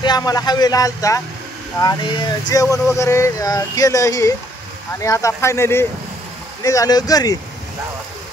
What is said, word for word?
ते आम्हाला हवेला आलता आणि जेवण वगैरे केलं ही आणि आता फायनली निघालो घरी.